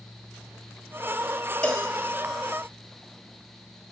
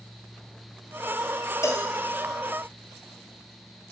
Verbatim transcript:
(no speech)